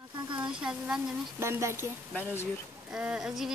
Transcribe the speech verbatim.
Kanka hoş geldin. Ben Demir. Ben Berke. Ben Özgür. Ee, Özgür